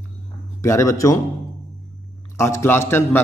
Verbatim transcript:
प्यारे बच्चों, आज क्लास टेंथ